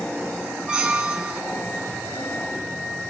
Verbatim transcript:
(no speech)